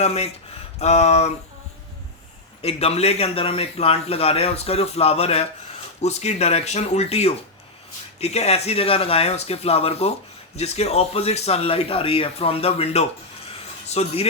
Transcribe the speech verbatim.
हम एक आ, एक गमले के अंदर हम एक प्लांट लगा रहे हैं, उसका जो फ्लावर है उसकी डायरेक्शन उल्टी हो, ठीक है, ऐसी जगह लगाएं उसके फ्लावर को जिसके ऑपोजिट सनलाइट आ रही है फ्रॉम द विंडो। सो धीरे